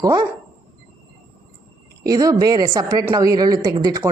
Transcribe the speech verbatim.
ಇದು ಬೇರೆ ಸಪ್ರೇಟ್ ನಾವು ಈರುಳ್ಳಿ ತೆಗೆದಿಟ್ಕೊಂಡು